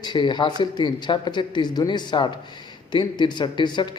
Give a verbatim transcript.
छः हासिल तीन, छः पचे तीस, दूनी साठ, तीन तिरसठ, तिरसठ